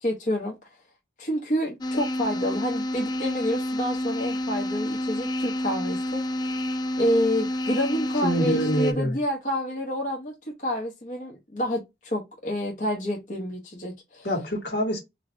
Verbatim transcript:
tüketiyorum. Çünkü çok faydalı. Hani, dediklerine göre sudan sonra en faydalı içecek Türk kahvesi. Eee, granül kahve, Kesinlikle işte, ya da öyle. diğer kahvelere oranla Türk kahvesi benim daha çok, eee, tercih ettiğim bir içecek. Ya, Türk kahvesi